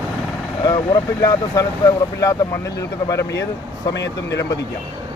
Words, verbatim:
ഉറപ്പില്ലാത്ത സ്ഥലത്ത് ഉറപ്പില്ലാത്ത മണ്ണിൽ നിൽക്കുന്ന മരം ഏത് സമയത്തും നിലംപതിക്കാം.